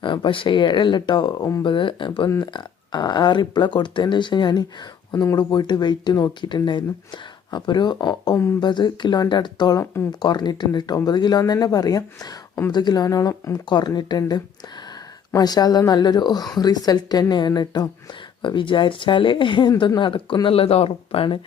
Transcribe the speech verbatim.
പക്ഷേ ഏഴല്ല കേട്ടോ ഒമ്പത്. അപ്പം ആ റിപ്ലൈ കൊടുത്തതിന് ശേഷം ഞാൻ ഒന്നും കൂടെ പോയിട്ട് വെയിറ്റ് നോക്കിയിട്ടുണ്ടായിരുന്നു. അപ്പോൾ ഒരു ഒമ്പത് കിലോൻ്റെ അടുത്തോളം കുറഞ്ഞിട്ടുണ്ട് കേട്ടോ. ഒമ്പത് കിലോ എന്ന് തന്നെ പറയാം, ഒമ്പത് കിലോനോളം കുറഞ്ഞിട്ടുണ്ട്. മാഷാ അല്ലാഹ് നല്ലൊരു റിസൾട്ട് തന്നെയാണ് കേട്ടോ. അപ്പോൾ വിചാരിച്ചാൽ എന്തും നടക്കും എന്നുള്ളത് ഉറപ്പാണ്.